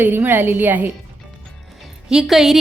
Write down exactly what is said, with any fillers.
Carry मिळालेली आहे. ही carry